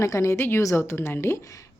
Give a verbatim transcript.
మనకు అనేది యూజ్ అవుతుందండి.